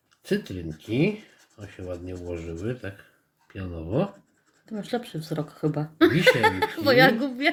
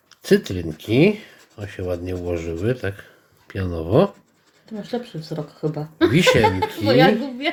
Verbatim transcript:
Cytrynki. O, się ładnie ułożyły, tak pionowo. Ty masz lepszy wzrok chyba. Wisienki. Bo ja gubię.